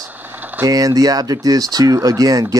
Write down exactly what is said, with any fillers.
And the object is to, again, get